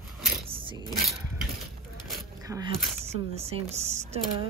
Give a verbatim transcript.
Let's see. Kind of have some of the same stuff.